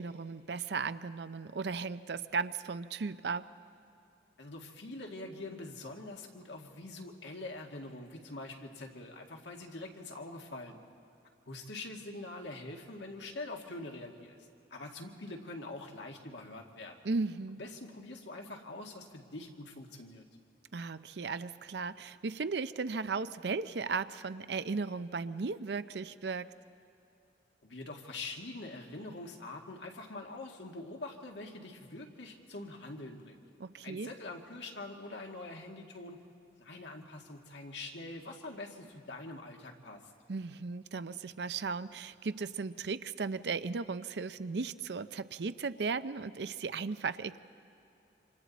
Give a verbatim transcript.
Erinnerungen besser angenommen oder hängt das ganz vom Typ ab? Also so viele reagieren besonders gut auf visuelle Erinnerungen, wie zum Beispiel Zettel, einfach weil sie direkt ins Auge fallen. Akustische Signale helfen, wenn du schnell auf Töne reagierst. Aber zu viele können auch leicht überhört werden. Am Mhm. besten probierst du einfach aus, was für dich gut funktioniert. Ah, okay, alles klar. Wie finde ich denn heraus, welche Art von Erinnerung bei mir wirklich wirkt? Probier doch verschiedene Erinnerungsarten einfach mal aus und beobachte, welche dich wirklich zum Handeln bringt. Ein Okay. Zettel am Kühlschrank oder ein neuer Handyton, kleine Anpassungen zeigen schnell, was am besten zu deinem Alltag passt. Mhm, da muss ich mal schauen. Gibt es denn Tricks, damit Erinnerungshilfen nicht zur Tapete werden und ich sie einfach ignoriere?